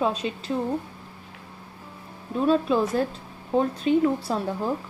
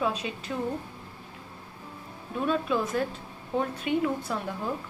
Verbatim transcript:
crochet two, do not close it, hold three loops on the hook,